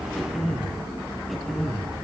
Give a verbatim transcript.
(no speech)